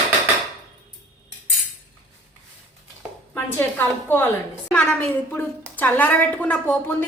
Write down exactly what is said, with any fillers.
మంచిగా కలుపుకోవాలండి. మనం ఇప్పుడు చల్లారబెట్టుకున్న పోపు ఉంది